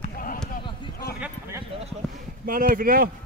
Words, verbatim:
Man over now.